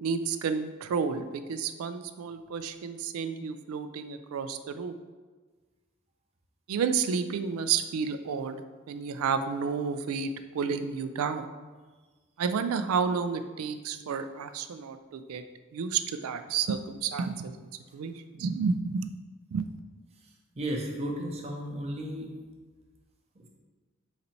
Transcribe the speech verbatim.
needs control because one small push can send you floating across the room. Even sleeping must feel odd when you have no weight pulling you down. I wonder how long it takes for astronaut to get used to that circumstances and situations. Yes, floating sound only